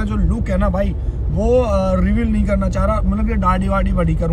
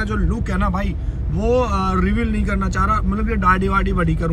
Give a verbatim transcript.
जो लुक है ना भाई वो रिवील नहीं करना चाह रहा, मतलब कि दाढ़ी वाड़ी बड़ी करूँ